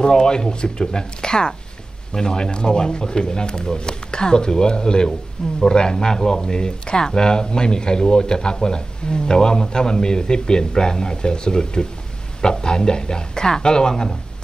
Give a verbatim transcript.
ร้อยหกสิบจุดนะค่ะไม่น้อยนะเมื่อวานเมื่อคืนไปนั่งคำนวณดูก็ถือว่าเร็วแรงมากรอบนี้และไม่มีใครรู้ว่าจะพักเมื่อไหร่แต่ว่าถ้ามันมีที่เปลี่ยนแปลงอาจจะสะดุดจุดปรับฐานใหญ่ได้แล้วระวังกันหน่อย